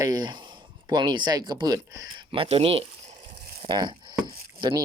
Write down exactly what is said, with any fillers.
ไอ้พวกนี้ใส่กระพืชมาตัวนี้อ่าตัวนี้